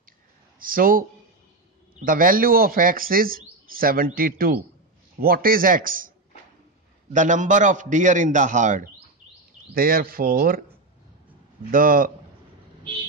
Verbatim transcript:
So the value of x is seventy-two. What is x? The number of deer in the herd. Therefore, the